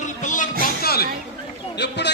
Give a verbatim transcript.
పిల్లలకు పంచాలి. ఎప్పుడైతే